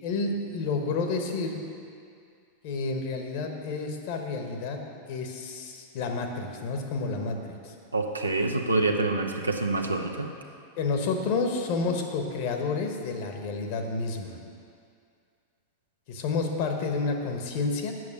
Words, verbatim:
él logró decir que en realidad esta realidad es la Matrix, ¿no? Es como la Matrix. Ok, eso podría tener una explicación más lógica. Que nosotros somos co-creadores de la realidad misma. Que somos parte de una conciencia